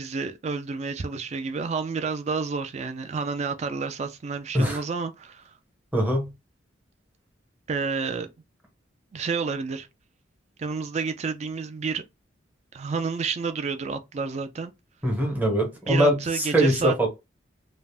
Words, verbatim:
bizi öldürmeye çalışıyor gibi. Han biraz daha zor yani. Han'a ne atarlarsa atsınlar bir şey olmaz ama Hı hı. eee, şey olabilir. Yanımızda getirdiğimiz bir Han'ın dışında duruyordur atlar zaten. Hı hı, evet. Bir Onlar atı gece şey saat safat.